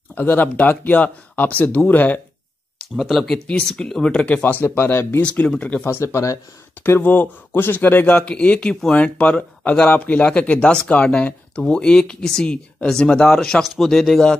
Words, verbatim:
अगर आप डाकिया आपसे दूर है, मतलब कि तीस किलोमीटर के फासले पर है, बीस किलोमीटर के फासले पर है, तो फिर वो कोशिश करेगा कि एक ही पॉइंट पर अगर आपके इलाके के दस कार्ड हैं तो वो एक किसी जिम्मेदार शख्स को दे देगा